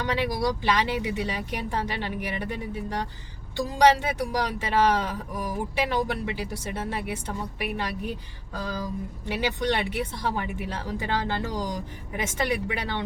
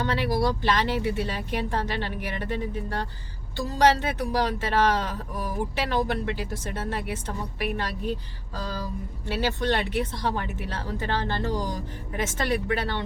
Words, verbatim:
ಮನೆಗೆ ಹೋಗೋ ಪ್ಲಾನೇ ಇದ್ದಿದ್ದಿಲ್ಲ. ಯಾಕೆ ಅಂತ ಅಂದರೆ ನನಗೆ ಎರಡು ದಿನದಿಂದ ತುಂಬ ಅಂದರೆ ತುಂಬ ಒಂಥರ ಹೊಟ್ಟೆ ನೋವು ಬಂದುಬಿಟ್ಟಿತ್ತು ಸಡನ್ನಾಗಿ, ಸ್ಟಮಕ್ ಪೇಯ್ನ್ ಆಗಿ. ನಿನ್ನೆ ಫುಲ್ ಅಡುಗೆ ಸಹ ಮಾಡಿದ್ದಿಲ್ಲ. ಒಂಥರ ನಾನು ರೆಸ್ಟಲ್ಲಿ ಇದ್ಬಿಡೋಣ